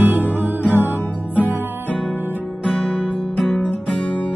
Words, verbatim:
(no speech)